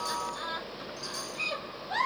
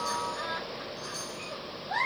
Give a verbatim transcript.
(no speech)